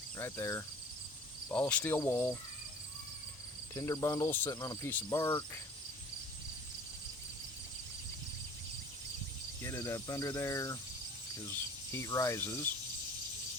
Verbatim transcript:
right there. Ball of steel wool. Tinder bundles sitting on a piece of bark. Get it up under there because heat rises.